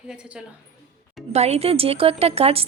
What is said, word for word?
ঠিক আছে চলো। বাড়িতে যে কয়েকটা কাজ